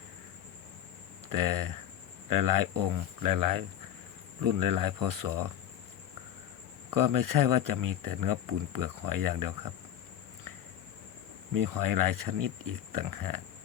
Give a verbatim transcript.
แต่หลายๆองค์หลายๆรุ่นหลายๆพศก็ไม่ใช่ว่าจะมีแต่เนื้อปูนเปลือกหอยอย่างเดียวครับมีหอยหลายชนิดอีกต่างหาก